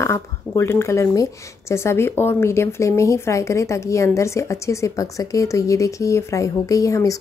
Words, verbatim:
आप golden colour में जैसा भी, और मीडियम फ्लेम में ही फ्राई करें ताकि ये अंदर से अच्छे से पक सके। तो ये देखिए ये फ्राई हो गई है, हम इसको